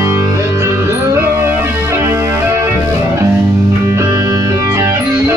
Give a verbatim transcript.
(no speech)